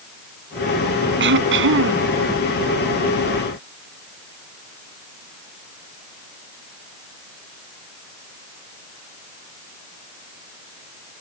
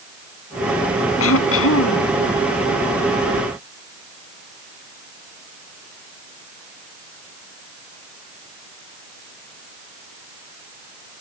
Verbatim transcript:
(no speech)